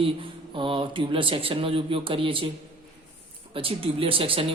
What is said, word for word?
Tubular સેક્શનનો જ ઉપયોગ કરીએ છીએ. પછી ટ્યુબ્યુલર સેક્શનની